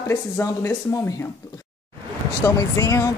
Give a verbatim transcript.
precisando nesse momento. Estamos indo